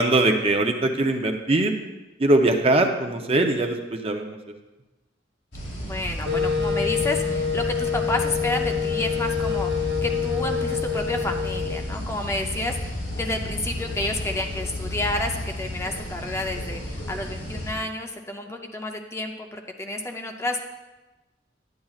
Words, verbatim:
Hablando de que ahorita quiero invertir, quiero viajar, conocer y ya después ya vemos eso. Bueno, bueno, como me dices, lo que tus papás esperan de ti es más como que tú empieces tu propia familia, ¿no? Como me decías desde el principio que ellos querían que estudiaras y que terminaras tu carrera desde a los veintiún años, te tomó un poquito más de tiempo porque tenías también otras